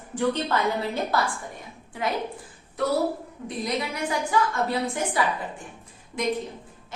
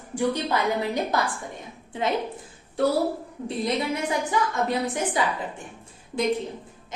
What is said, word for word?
जो कि पार्लियामेंट ने पास करे हैं, राइट। तो डिले करने से अच्छा अभी हम इसे स्टार्ट करते हैं। देखिए